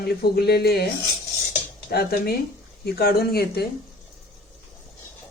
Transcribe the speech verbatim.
चांगली फुगलेली आहे. तर आता मी ही काढून घेते.